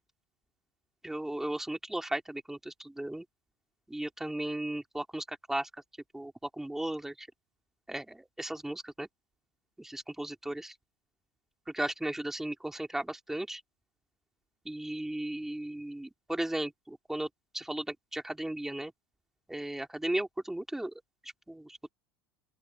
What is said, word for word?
Eu, eu ouço muito lo-fi também quando eu tô estudando. E eu também coloco música clássica, tipo, eu coloco Mozart, é, essas músicas, né? Esses compositores. Porque eu acho que me ajuda, assim, a me concentrar bastante. E, por exemplo, quando eu- você falou da- de academia, né? É, academia eu curto muito, tipo,